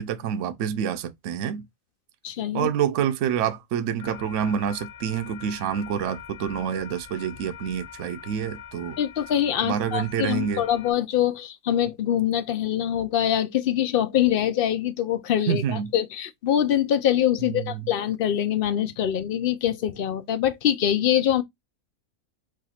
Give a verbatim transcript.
तक हम वापस भी आ सकते हैं। चलिए। और लोकल फिर आप दिन का प्रोग्राम बना सकती हैं, क्योंकि शाम को रात को तो नौ या दस बजे की अपनी एक फ्लाइट ही है, तो फिर तो कहीं बारह आसपास घंटे ही हम रहेंगे। थोड़ा बहुत जो हमें घूमना टहलना होगा या किसी की शॉपिंग रह जाएगी तो वो कर लेगा फिर। वो दिन तो चलिए उसी दिन हम प्लान कर लेंगे, मैनेज कर लेंगे कि कैसे क्या होता है, बट ठीक है ये जो हम